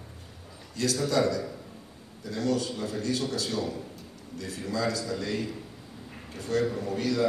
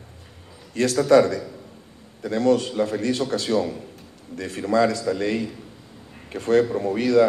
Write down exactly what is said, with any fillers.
Y esta tarde tenemos la feliz ocasión de firmar esta ley que fue promovida